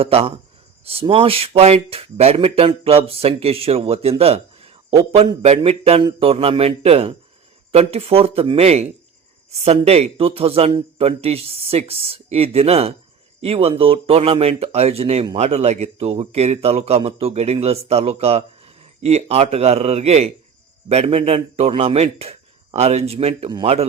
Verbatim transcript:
Smash point badminton club Sankeshwar ವತಿಯಿಂದ open badminton tournament twenty fourth May Sunday two thousand twenty six ಈ ದಿನ ಈ ಒಂದು ಟೂರ್ನಮೆಂಟ್ ಆಯೋಜನೆ ಮಾಡಲಾಗಿತ್ತು. ಹುಕ್ಕೇರಿ ತಾಲೂಕಾ ಮತ್ತು ಗಡಿಂಗ್ಲಸ್ ತಾಲೂಕಾ ಈ ಆಟಗಾರರಿಗೆ ಬ್ಯಾಡ್ಮಿಂಟನ್ ಟೂರ್ನಮೆಂಟ್ ಅರೇಂಜ್ಮೆಂಟ್ ಮಾಡಲಾಗಿತ್ತು.